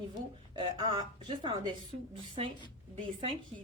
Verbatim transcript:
niveau euh, en, juste en dessous du sein, des seins qui